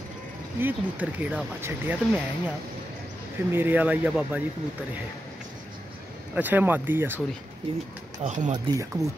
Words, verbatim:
ये कबूतर केड़ा वा छड्डिया तो मैं ही हाँ, फिर मेरे वाला ही आ बाबा जी कबूतर है। अच्छा मादी आ, सॉरी ये आहो मादी आ कबूतर।